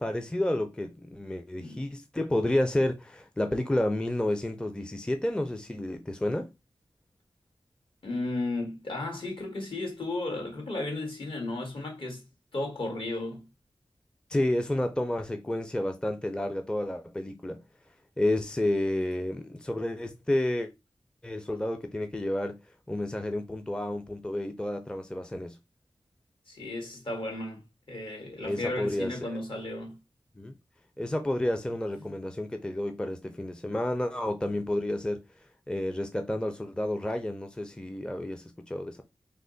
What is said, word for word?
parecido a lo que me dijiste, podría ser la película mil novecientos diecisiete, no sé si te suena. Mm, ah, sí, creo que sí, estuvo, creo que la vi en el cine, ¿no? Es una que es todo corrido. Sí, es una toma secuencia bastante larga toda la película. Es eh, sobre este eh, soldado que tiene que llevar un mensaje de un punto A a un punto B y toda la trama se basa en eso. Sí, esa está buena. Eh, la fui a Esa ver en podría cine cuando ser. salió. Ujú. Esa podría ser una recomendación que te doy para este fin de semana, o también podría ser eh, Rescatando al Soldado Ryan, no sé si habías escuchado de esa.